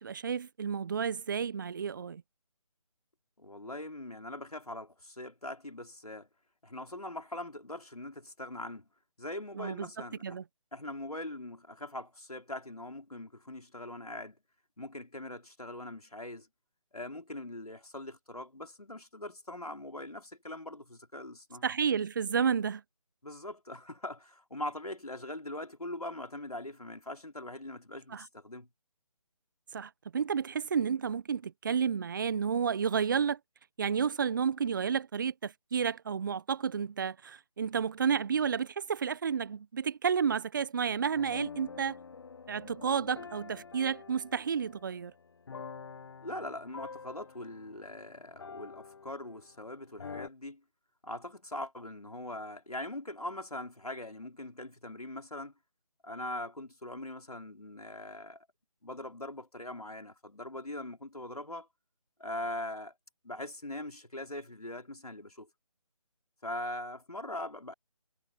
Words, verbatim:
تبقى شايف الموضوع إزاي مع الAI؟ والله م يعني أنا باخاف على الخصوصية بتاعتي، بس إحنا وصلنا لمرحلة ما تقدرش إن أنت تستغنى عنه، زي آه، الموبايل بالضبط مثلًا، إح كده. إحنا الموبايل م أخاف على الخصوصية بتاعتي إن هو ممكن الميكروفون يشتغل وأنا قاعد، ممكن الكاميرا تشتغل وأنا مش عايز، آآ ممكن ال يحصل لي اختراق، بس أنت مش هتقدر تستغنى عن الموبايل، نفس الكلام برضه في الذكاء الاصطناعي. مستحيل في الزمن ده. بالضبط ومع طبيعة الأشغال دلوقتي كلّه بقى مُعتمد عليه، فما ينفعش أنت الوحيد اللي ما تبقاش صح. بتستخدمه. صح. طب أنت بتحس إن أنت ممكن تتكلم معاه إن هو يغيّر لك يعني يوصل إن هو ممكن يغيّر لك طريقة تفكيرك أو معتقد أنت أنت مقتنع بيه، والّا بتحس في الآخر إنك بتتكلم مع ذكاء اصطناعي مهما قال أنت اعتقادك أو تفكيرك مستحيل يتغيّر؟ لا، لا، لأ، المعتقدات وال والأفكار والثوابت والحاجات دي، أعتقد صعب إن هو يعني ممكن آه مثلًا في حاجة، يعني ممكن كان في تمرين مثلًا، أنا كنت طول عمري مثلًا باضرب ضربة بطريقة معيّنة، فالضربة دي لمّا كنت باضربها آآ باحس إن هي مش شكلها زي في الفيديوهات مثلًا اللي باشوفها، ففي مرّة ب ب